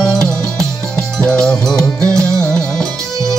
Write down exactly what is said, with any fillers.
क्या हो गया